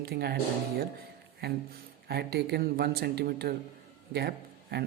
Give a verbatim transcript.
thing I had done here, and I had taken one centimeter gap